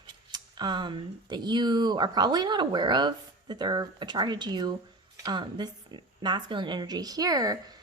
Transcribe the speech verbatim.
um, that you are probably not aware of, that they're attracted to you, um, this masculine energy here,